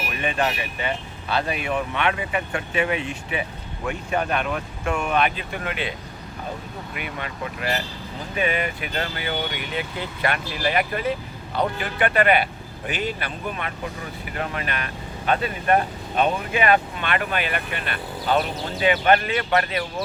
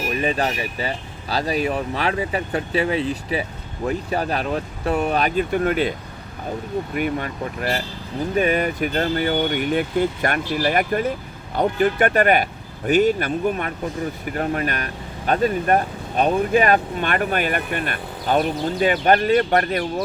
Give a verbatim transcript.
ಒಳ್ಳೇದಾಗೈತೆ. ಆದರೆ ಇವ್ರು ಮಾಡಬೇಕಾದ ಕರ್ತವ್ಯ ಇಷ್ಟೇ, ವಯಸ್ಸಾದ ಅರವತ್ತು ಆಗಿರ್ತದೆ ನೋಡಿ, ಅವ್ರಿಗೂ ಫ್ರೀ ಮಾಡಿಕೊಟ್ರೆ ಮುಂದೆ ಸಿದ್ದರಾಮಯ್ಯವರು ಇಳಿಯೋಕ್ಕೆ ಚಾನ್ಸ್ ಇಲ್ಲ. ಯಾಕೆ ಹೇಳಿ, ಅವ್ರು ತಿಳ್ಕೊತಾರೆ, ಅಯ್ಯ ನಮಗೂ ಮಾಡಿಕೊಟ್ರು ಸಿದ್ದರಾಮಯ್ಯ, ಅದರಿಂದ ಅವ್ರಿಗೆ ಮಾಡಮ್ಮ ಎಲೆಕ್ಷನ್ನ, ಅವರು ಮುಂದೆ ಬರಲಿ ಬರದೆ